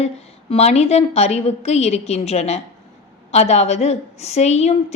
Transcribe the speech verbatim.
மனிதன் அறிவுக்கு இருக்கின்றன. அதாவது செய்யும்